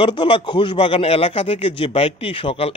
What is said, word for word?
আগরতলা ঘোষবাগান এলাকা থেকে যে বাইকটি সকাল